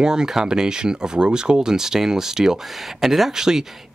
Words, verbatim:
warm combination of rose gold and stainless steel, and it actually